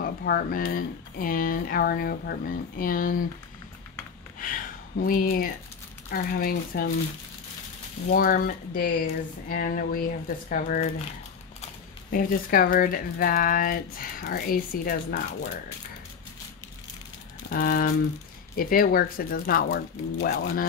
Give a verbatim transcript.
apartment and our new apartment, and we are having some warm days, and we have discovered we have discovered that our A C does not work. Um, if it works, it does not work well enough.